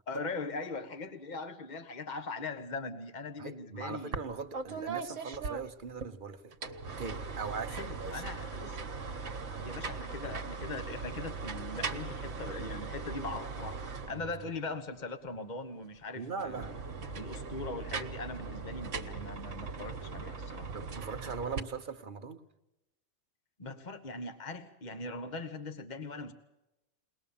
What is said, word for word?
ايوه ايوه الحاجات اللي هي عارف اللي هي الحاجات عاش عليها الزمن دي، انا دي بالنسبه على لي. فكره انا لغايه انا اوتونايز لسه مخلص رايه وسكيني ده الاسبوع اللي فات تاني او عاشر بس. انا يا باشا احنا كده احنا كده احنا كده داخلين في الحته يعني الحته دي مع بعض. انا بقى تقول لي بقى مسلسلات رمضان ومش عارف لا لا الاسطوره والحاجات دي، انا بالنسبه لي يعني ما ما- ما اتفرجتش عليها الصراحه. ما بتتفرجش على ولا مسلسل في رمضان؟ بتفرج يعني عارف يعني رمضان اللي فات ده صدقني وانا